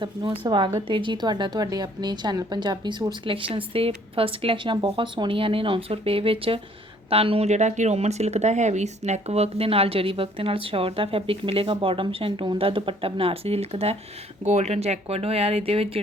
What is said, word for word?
ਸਭ ਨੂੰ ਸਵਾਗਤ ਹੈ ਜੀ ਤੁਹਾਡਾ ਤੁਹਾਡੇ ਆਪਣੇ ਚੈਨਲ ਪੰਜਾਬੀ ਸੂਟਸ ਕਲੈਕਸ਼ਨਸ ਤੇ ਫਸਟ ਕਲੈਕਸ਼ਨਾਂ ਬਹੁਤ ਸੋਹਣੀਆਂ ਨੇ। ਨੌ ਸੌ ਰੁਪਏ ਵਿੱਚ ਤੁਹਾਨੂੰ ਜਿਹੜਾ ਕਿ ਰੋਮਨ ਸਿਲਕ ਦਾ ਹੈਵੀ ਨੈਕ ਵਰਕ ਦੇ ਨਾਲ ਜਰੀ ਵਰਕ ਦੇ ਨਾਲ ਸ਼ਰਟ ਦਾ ਫੈਬਰਿਕ ਮਿਲੇਗਾ। ਬਾਟਮ ਸ਼ੈਂਟੂਨ ਦਾ ਦੁਪੱਟਾ ਬਨਾਰਸੀ ਸਿਲਕ ਦਾ ਗੋਲਡਨ ਜੈਕਵਰਡ ਹੋਇਆ। ਇਹਦੇ ਵਿੱਚ